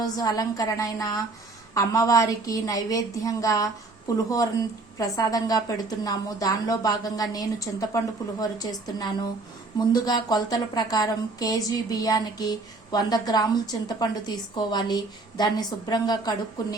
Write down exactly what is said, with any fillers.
రోజు అలంకరణైన అమ్మవారికి నైవేద్యంగా పులిహోర ప్రసాదంగా పెడుతున్నాము. దానిలో భాగంగా నేను చింతపండు పులిహోర చేస్తున్నాను. ముందుగా కొలతల ప్రకారం కేజీ బియ్యానికి వంద గ్రాముల చింతపండు తీసుకోవాలి. దాన్ని శుభ్రంగా కడుక్కుని